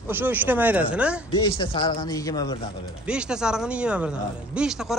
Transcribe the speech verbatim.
O'sha uchta maydasini, ha? besh ta sariqni yigirma bir dan qilib beradi. besh ta sariqni yigirma bir dan beradi. besh ta qora